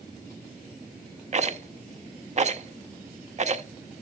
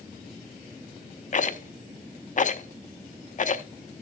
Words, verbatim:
(no speech)